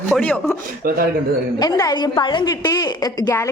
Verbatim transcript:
പൊടിയോ? എന്തായിരിക്കും? പഴം കിട്ടി,